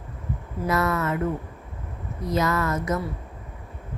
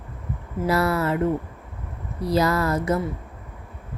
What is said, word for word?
నాడు యాగం